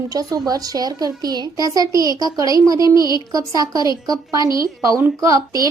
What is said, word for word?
तुमच्यासोबत शेअर करतेय. त्यासाठी एका कढईमध्ये मी एक कप साखर, एक कप पाणी, पाऊण कप तेल